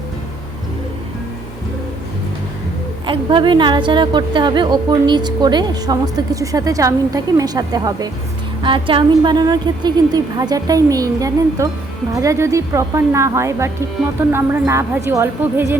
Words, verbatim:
একভাবে নাড়াচাড়া করতে হবে, ওপর নিচ করে সমস্ত কিছুর সাথে চাউমিনটাকে মেশাতে হবে। আর চাউমিন বানানোর ক্ষেত্রে কিন্তু এই ভাজাটাই মেইন, জানেন তো। ভাজা যদি প্রপার না হয় বা ঠিক মতন আমরা না ভাজি, অল্প ভেজে